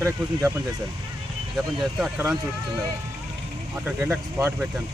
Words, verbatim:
ఇక్కడే కూర్చొని జపం చేశాను. జపం చేస్తే అక్కడ అని చూపించింది. అక్కడికి వెళ్ళి స్పాట్ పెట్టాను.